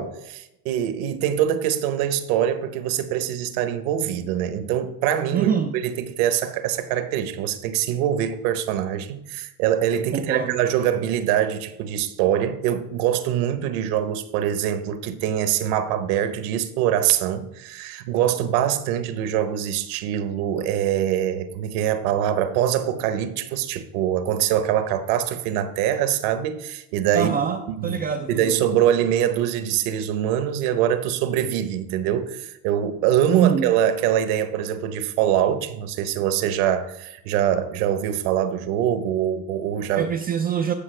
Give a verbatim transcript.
E, e tem toda a questão da história, porque você precisa estar envolvido, né? Então, para mim, o jogo, Uhum, ele tem que ter essa, essa característica. Você tem que se envolver com o personagem. Ela- Ele tem que ter concordo. aquela jogabilidade, tipo, de história. Eu gosto muito de jogos, por exemplo, que tem esse mapa aberto de exploração. Gosto bastante dos jogos estilo, é, como é que é a palavra? Pós-apocalípticos, tipo, aconteceu aquela catástrofe na Terra, sabe? E daí Aham, tô e ligado. daí sobrou ali meia dúzia de seres humanos e agora tu sobrevive, entendeu? Eu amo Uhum. aquela, aquela ideia, por exemplo, de Fallout. Não sei se você já, já, já ouviu falar do jogo ou, ou ou já. Eu preciso jogar